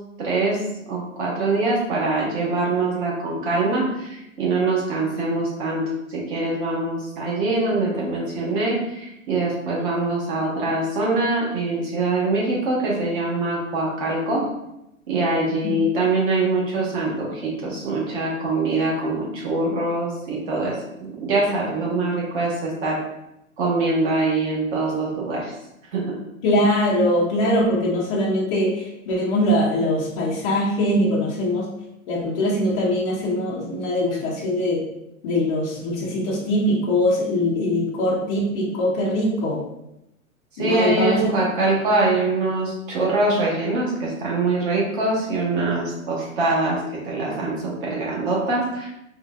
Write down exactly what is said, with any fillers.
tres o cuatro días para llevárnosla con calma y no nos cansemos tanto. Si quieres, vamos allí donde te mencioné y después vamos a otra zona en Ciudad de México que se llama Coacalco y allí también hay muchos antojitos, mucha comida como churros y todo eso. Ya sabes, lo más rico es estar comiendo ahí en todos los lugares. Claro, claro, porque no solamente vemos la los paisajes ni conocemos la cultura, sino también hacemos una degustación de de los dulcecitos típicos, el el licor típico, qué rico. Sí, Va ahí vamos en a Coacalco hay unos churros rellenos que están muy ricos y unas tostadas que te las dan súper grandotas.